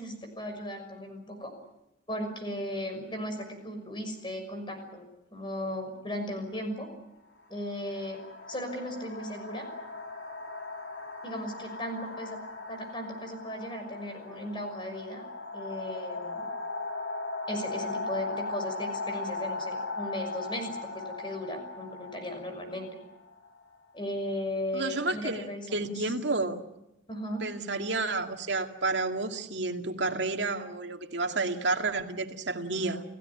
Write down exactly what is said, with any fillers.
eso te puede ayudar también un poco, porque demuestra que tú tuviste contacto como durante un tiempo, eh, solo que no estoy muy segura, digamos que tanto peso, ta- tanto peso pueda llegar a tener un- en la hoja de vida, eh, ese, ese tipo de, de cosas, de experiencias de, no sé, un mes, dos meses, porque es lo que dura un voluntariado normalmente. No, yo Eh, más mira, que, que el revisemos. tiempo Ajá. pensaría, o sea, para vos si en tu carrera o lo que te vas a dedicar realmente te serviría.